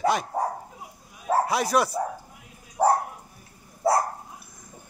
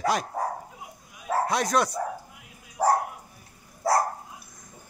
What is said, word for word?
Hai! Hai jos!